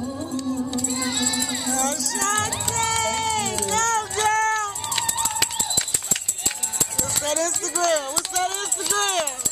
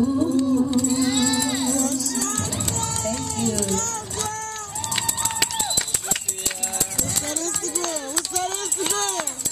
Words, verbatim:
What's that Instagram? What's that Instagram?